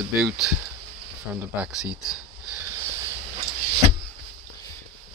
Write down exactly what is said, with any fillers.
The boot from the back seat.